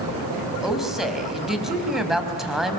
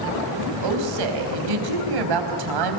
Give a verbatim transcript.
Oh, say, did you hear about the time